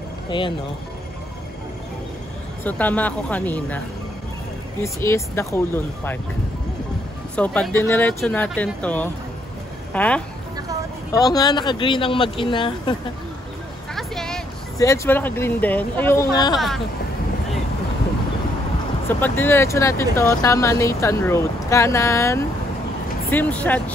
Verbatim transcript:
Ayan o. So tama ako kanina. This is the Kowloon Park. So pag diniretso natin to, ha? Oo nga, naka-green ang mag-ina. Saka si Edge. Si Edge ba naka-green din? Ay, oo nga. So pag diniretso natin to, tama Nathan Road. Kanan, Simshat